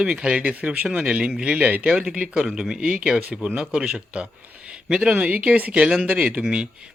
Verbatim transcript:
तुम्ही खाली डिस्क्रिप्शनमध्ये लिंक दिलेली आहे त्यावरती क्लिक करून तुम्ही ई के वाय सी पूर्ण करू शकता। मित्रांनो, ई के वाय सी केल्यानंतरही तुम्ही